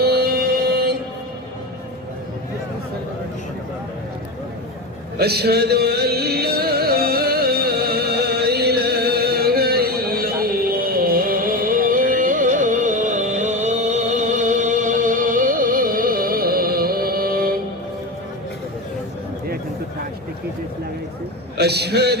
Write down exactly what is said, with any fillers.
أشهد أن لا إله إلا الله أشهد